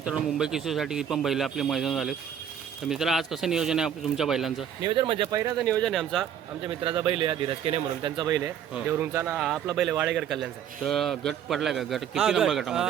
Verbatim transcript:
तर मुंबई केसरीसाठी पण बैल आपले मैदान झाले. तर मित्र आज कसं नियोजन आहे तुमच्या बैलांचं? नियोजन म्हणजे पहिल्याचं नियोजन आहे आमचा आमच्या मित्राचा बैल आहे धीरज केने म्हणून त्यांचा बैल आहे देवरूनचा ना आपला बैल आहे वाडेकर कल्याणचा. तर गट पडला का? गट किती नंबर गटामध्ये?